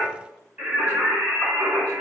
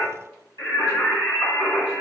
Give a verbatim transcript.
(no speech)